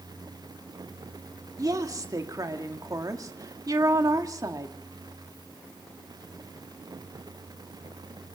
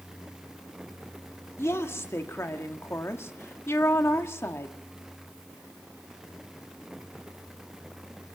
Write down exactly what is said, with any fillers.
Yes, they cried in chorus. You're on our side.